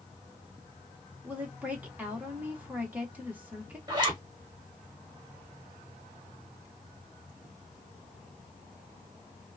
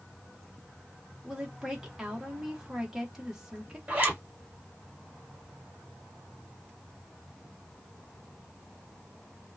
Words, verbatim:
Will it break out on me before I get to the circuit?